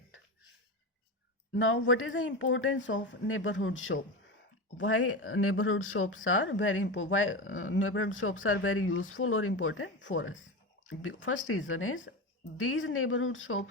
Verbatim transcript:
Now, what is the importance of neighborhood shop? Why neighborhood shops are very important? Why uh, neighborhood shops are very useful or important for us? The first reason is these neighborhood shops